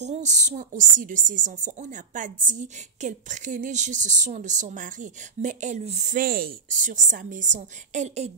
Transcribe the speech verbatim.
prend soin aussi de ses enfants. On n'a pas dit qu'elle prenait juste soin de son mari, mais elle veille sur sa maison. Elle est